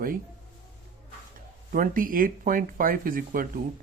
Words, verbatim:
by twenty-eight point five is equal to